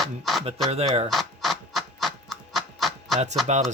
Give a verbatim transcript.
but they're there. That's about as